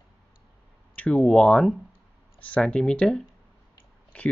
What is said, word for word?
to one centimeter